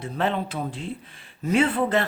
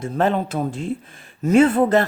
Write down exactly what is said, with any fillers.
de malentendus, mieux vaut garder